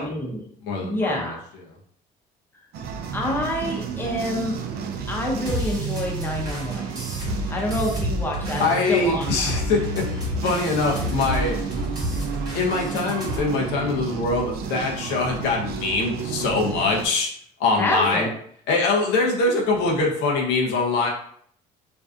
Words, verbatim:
Mm, more more Yeah. niche, yeah. I am I really enjoyed nine one one. I don't know if you watched that, it's still I on now. funny enough, my in my time in my time in this world, that show has gotten memed so much Has it? online. Hey, um, there's there's a couple of good funny memes online